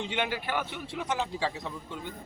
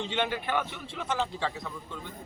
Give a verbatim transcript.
নিউজিল্যান্ডের খেলা চলছিল, তাহলে আপনি কাকে সাপোর্ট করবেন?